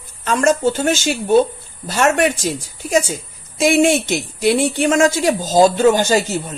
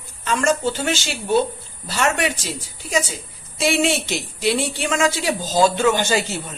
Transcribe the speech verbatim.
আমরা প্রথমে শিখবো ভার্বের চেঞ্জ, ঠিক আছে। তেই নেই কেই, তেই নেই কি মানে হচ্ছে কি ভদ্র ভাষায় কি বলে,